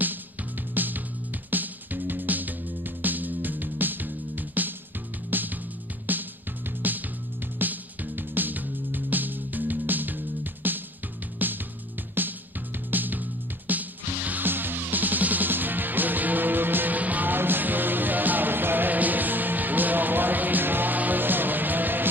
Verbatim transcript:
(no speech)